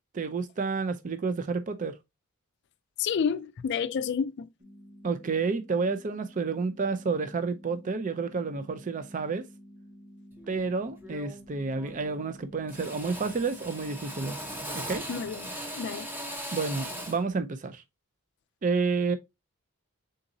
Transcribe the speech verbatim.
¿Te gustan las películas de Harry Potter? Sí, de hecho sí. Ok, te voy a hacer unas preguntas sobre Harry Potter. Yo creo que a lo mejor sí las sabes, pero este, hay hay algunas que pueden ser o muy fáciles o muy difíciles. ¿Ok? Muy bien. Dale. Bueno, vamos a empezar. Eh,